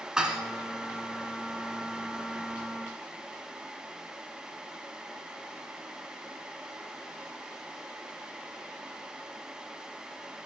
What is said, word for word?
(no speech)